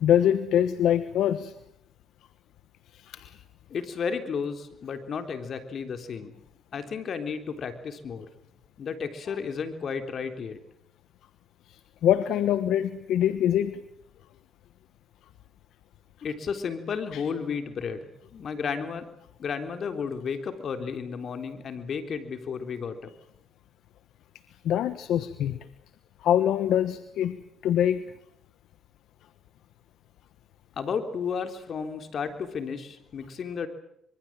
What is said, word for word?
Does it taste like hers? It's very close, but not exactly the same. I think I need to practice more. The texture isn't quite right yet. What kind of bread it i- is it? It's a simple whole wheat bread. My grandma, grandmother would wake up early in the morning and bake it before we got up. That's so sweet. How long does it to bake? About two hours from start to finish, mixing the